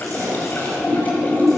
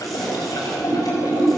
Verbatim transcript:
(no speech)